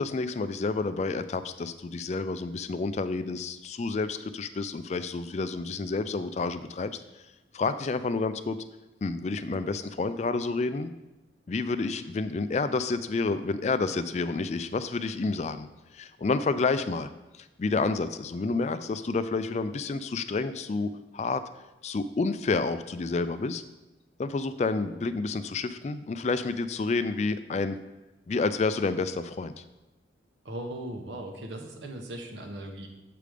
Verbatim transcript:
das nächste Mal dich selber dabei ertappst, dass du dich selber so ein bisschen runterredest, zu selbstkritisch bist und vielleicht so wieder so ein bisschen Selbstsabotage betreibst, frag dich einfach nur ganz kurz: „Hm, würde ich mit meinem besten Freund gerade so reden? Wie würde ich, wenn wenn er das jetzt wäre wenn er das jetzt wäre und nicht ich, was würde ich ihm sagen?“ Und dann vergleich mal, wie der Ansatz ist. Und wenn du merkst, dass du da vielleicht wieder ein bisschen zu streng, zu hart, zu unfair auch zu dir selber bist, dann versuch deinen Blick ein bisschen zu shiften und vielleicht mit dir zu reden wie ein wie als wärst du dein bester Freund. Oh, wow, okay, das ist eine sehr schöne Analogie.